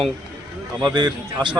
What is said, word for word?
আমাদের আশা